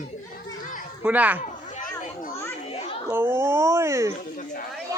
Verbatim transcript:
คุณน่ะโอ้ย